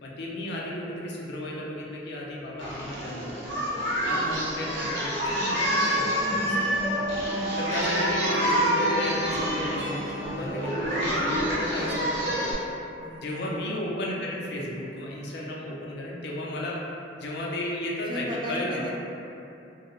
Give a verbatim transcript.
मग ते मी आधी कुठेतरी सुधरवायला बघितलं, की आधी बाबा तुम्ही बंद करा. आता प्रयत्न केले, की चला आता कसं होईल थोडंसं. तर त्यासाठी मी ते Facebook वगैरे अगदी सुरुवातीपासून बंद केलं. बंद केल्यानंतर काय झालं, जेव्हा मी ओपन करेन Facebook किंवा Instagram ओपन करेन, तेव्हा मला जेव्हा ते येतात ना, जे की बघायला कळेल ना, भेटेल.